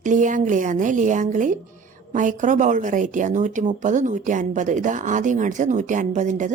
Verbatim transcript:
ലിയാങ്ലിയാണ്. ലിയാങ്ലി micro bowl വെറൈറ്റിയാണ്. നൂറ്റി മുപ്പത് നൂറ്റി അൻപത്. ഇത് ആദ്യം കാണിച്ചത് നൂറ്റി അൻപതിൻ്റെത്